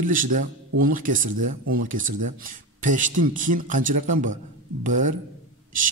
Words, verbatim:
Birleşide onluk kesirde, onluk kesirde peştin keyin qancha raqam bor? bir